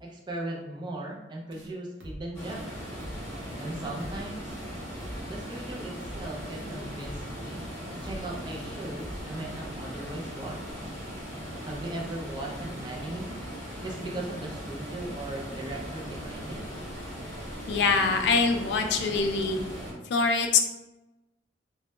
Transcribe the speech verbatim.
experiment more, and produce hidden gems. And sometimes, the studio itself can convince me to check out a show I might have otherwise watched. Have you ever watched an anime just because of the studio or director behind it? Yeah, I watched Vivi Florence